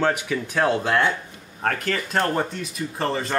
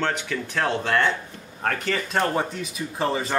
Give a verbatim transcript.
much can tell that. I can't tell what these two colors are.